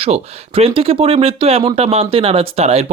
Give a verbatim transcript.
Train থেকে পড়ে মৃত্যু এমনটা মানতে নারাজ তারা।